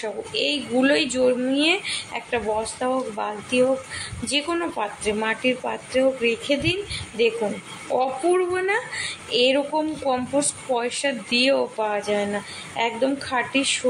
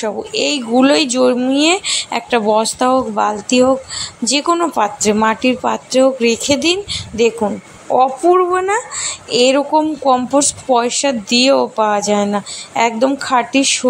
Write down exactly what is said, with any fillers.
এইগুলোই জমিয়ে একটা বস্তা হোক, বালতি হোক, যে কোনো পাত্রে, মাটির পাত্রে হোক রেখে দিন। দেখুন অপূর্ব না? এরকম কম্পোস্ট পয়সা দিয়েও পাওয়া যায় না, একদম খাঁটি।